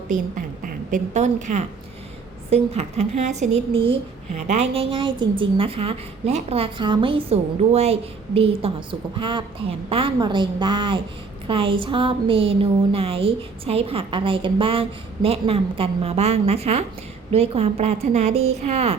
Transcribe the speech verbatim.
ตีนต่างๆเป็นต้นค่ะซึ่งผักทั้งห้าชนิดนี้หาได้ง่ายๆจริงๆนะคะและราคาไม่สูงด้วยดีต่อสุขภาพแถมต้านมะเร็งได้ใครชอบเมนูไหนใช้ผักอะไรกันบ้างแนะนำกันมาบ้างนะคะด้วยความปรารถนาดีค่ะ